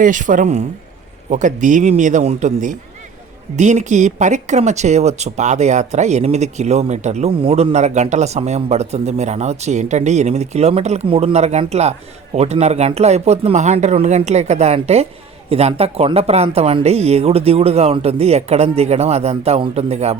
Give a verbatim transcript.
వెంకటేశ్వరం ఒక దీవి మీద ఉంటుంది. దీనికి పరిక్రమ చేయవచ్చు. పాదయాత్ర ఎనిమిది కిలోమీటర్లు మూడున్నర గంటల సమయం పడుతుంది. మీరు అనవచ్చు ఏంటండి ఎనిమిది కిలోమీటర్లకు మూడున్నర గంటల ఒకటిన్నర గంటలు అయిపోతుంది, మహా అంటే రెండు గంటలే కదా అంటే, ఇదంతా కొండ ప్రాంతం అండి, ఎగుడు దిగుడుగా ఉంటుంది, ఎక్కడం దిగడం అదంతా ఉంటుంది కాబట్టి